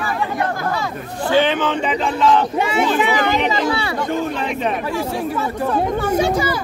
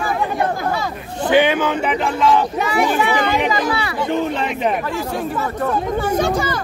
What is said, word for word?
Shame on that Allah who is creating do like that.